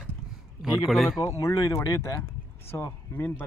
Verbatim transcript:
ಈಗ ಇಟ್ಕೋಬೇಕು, ಮುಳ್ಳು ಇದು ಹೊಡೆಯುತ್ತೆ. ಸೊ ಮೀನು